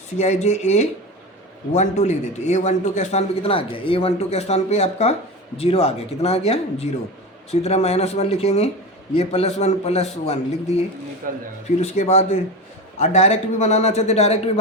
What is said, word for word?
सी आई जे ए one two लिख देते, ए one two के स्थान पे कितना आ गया, ए वन टू के स्थान पे आपका जीरो आ गया, कितना आ गया जीरो। इसी तरह माइनस वन लिखेंगे, ये प्लस वन प्लस वन लिख दिए, फिर उसके बाद और डायरेक्ट भी बनाना चाहते डायरेक्ट भी